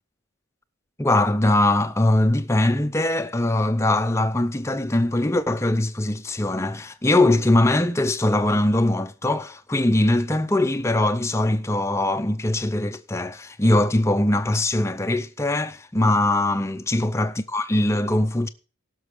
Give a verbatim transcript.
Guarda, eh, dipende, eh, dalla quantità di tempo libero che ho a disposizione. Io ultimamente sto lavorando molto, quindi nel tempo libero di solito mi piace bere il tè. Io ho tipo una passione per il tè, ma mm, tipo pratico il Gonfu